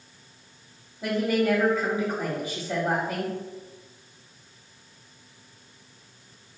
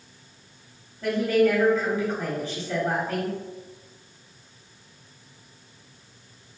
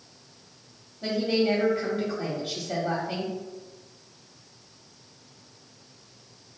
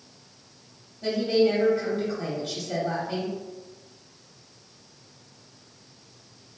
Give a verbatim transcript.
But he may never come to claim it, she said, laughing.